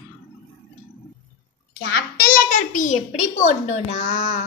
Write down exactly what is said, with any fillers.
capital letter P எப்படி போடணும்னா